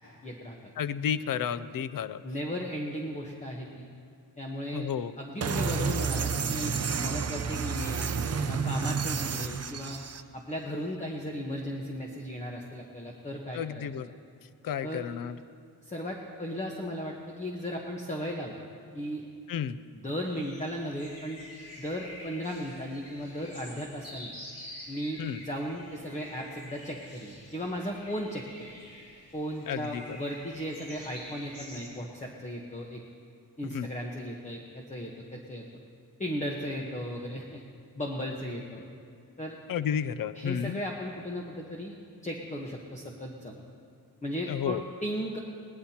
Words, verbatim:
येत राहतात. अगदी खरं, अगदी खरं. नेव्हर एंडिंग गोष्ट आहे ती. त्यामुळे हो. अगदी तुम्ही बरोबर म्हणालात, की महत्त्वाचे ईमेल्स किंवा कामाचे ईमेल किंवा आपल्या घरून काही जर इमर्जन्सी मेसेज येणार असेल आपल्याला, तर काय अगदी करायचं? बरं. काय तर करणार? सर्वात पहिलं असं मला वाटतं, की एक जर आपण सवय लावली, की हं. दर मिनिटाला नव्हे, पण दर पंधरा मिनिटांनी किंवा दर अर्ध्या तासाने मी हं. जाऊन ते सगळे ॲप्स एकदा चेक करीन किंवा माझा फोन चेक करीन. फोनच्या अगदी खरं. वरती जे सगळे आयकॉन येतात ना, एक WhatsAppचं येतं, एक हं. Instagramचं येतं, एक ह्याचं येतं, त्याचं येतं, Tinderचं येतं वगैरे, Bumbleचं येतं. तर अगदी खरं. हे हं. सगळे आपण कुठे ना कुठेतरी चेक करू शकतो सतत जाऊन. म्हणजे तो हो. टिंग